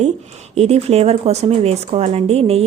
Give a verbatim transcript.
ఇది ఫ్లేవర్ కోసమే వేసుకోవాలండి. నెయ్యి